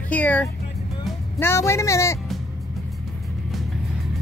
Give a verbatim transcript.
Here. No, wait a minute.